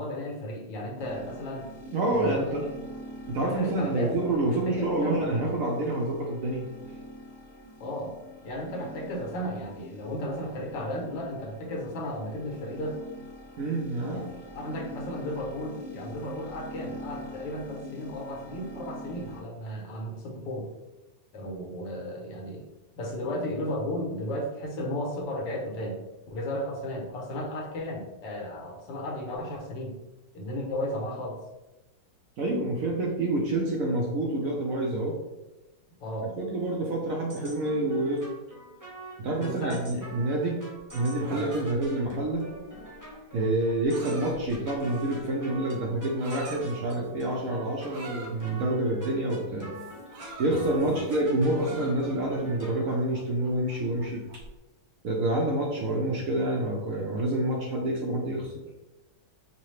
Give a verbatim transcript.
بناء الفريق يعني انت مثلا اه يعني انت انت عارف يعني انت مثلا لو محتاج كله لو سبنا الشغل محتاج ورحنا هناخد على الدنيا وهنظبط الدنيا. اه يعني انت محتاج كذا سنه، يعني لو انت مثلا فريق تعبان لا انت محتاج كذا سنه لما تبني الفريق ده. امم عندك مثلا ليفربول، يعني ليفربول قعد كام؟ قعد تقريبا ثلاث سنين او اربع سنين، اربع سنين على ما على ما كسب بطوله. ويعني بس دلوقتي ليفربول دلوقتي تحس ان هو الثقه رجعت له تاني، وكذلك ارسنال، ارسنال قعد كام؟ آه، ارسنال قعد يجي عشر سنين الدنيا الجوائز معاه خالص. ايوه ما فهمتك دي، وتشيلسي كان مظبوط ودلوقتي بايظ اهو. اه هياخد له برضه فتره حتى حلوه ويظبط. انت عارف مثلا يعني النادي النادي المحله كده زي نادي المحله آه، يكسب ماتش يطلع من المدير الفني يقول لك ده احنا جبنا واحد مش عارف ايه عشرة على عشرة ومدرب الدنيا وبتاع، يخسر ماتش تلاقي الجمهور اصلا الناس اللي قاعده في المدرجات عمالين يشتموه ويمشي ويمشي. ده ده عندنا ماتش، هو ايه المشكله يعني؟ هو هو لازم الماتش حد يكسب وحد يخسر.